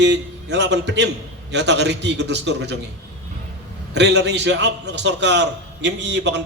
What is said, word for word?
ngalaban petim ya ta riti ke dustur ke jongi relar ni syab nak sarkar ngim i bakan